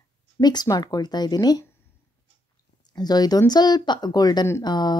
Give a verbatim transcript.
Mix ಮಾಡ್ಕೊಳ್ತಾ ಇದ್ದೀನಿ. So ಇದೊಂದು ಸ್ವಲ್ಪ ಗೋಲ್ಡನ್